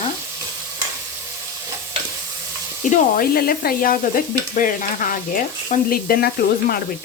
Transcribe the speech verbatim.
ಇದು ಆಯಿಲಲ್ಲೇ ಫ್ರೈ ಆಗೋದಕ್ಕೆ ಬಿಟ್ಬೇಡ ಹಾಗೆ ಒಂದು ಲಿಡ್ಡನ್ನು ಕ್ಲೋಸ್ ಮಾಡಿಬಿಟ್ಟು